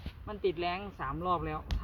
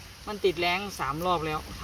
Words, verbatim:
มันติดแรงสามรอบแล้ว